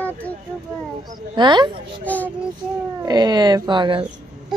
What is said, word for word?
हैं? ए पागल।